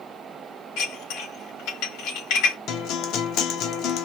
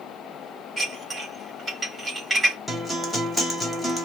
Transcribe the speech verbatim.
(no speech)